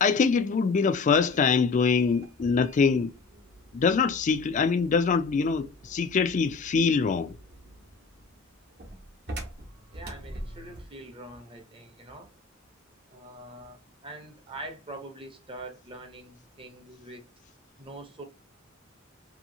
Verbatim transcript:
I think it would be the first time doing nothing does not secret. I mean, does not you know secretly feel wrong. Yeah, I mean, it shouldn't feel wrong, I think, you know. Uh, and I'd probably start learning things with no so